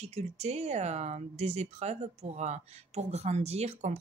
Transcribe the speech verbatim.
difficultés, euh, des épreuves pour, pour grandir, comprendre